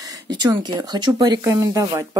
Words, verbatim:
Девчонки, хочу порекомендовать.